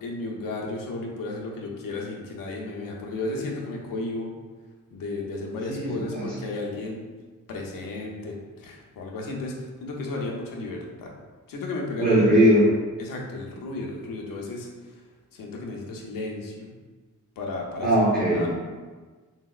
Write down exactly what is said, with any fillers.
en mi hogar, yo solo y poder hacer lo que yo quiera sin que nadie me vea, porque yo a veces siento que me cohíbo de, de hacer varias Sí, cosas porque hay alguien presente o algo así, entonces siento que eso daría mucha libertad. Siento que me por pegaría, el ruido. exacto, el ruido, el ruido. Yo a veces siento que necesito silencio para, para Ah, ok. hacer algo.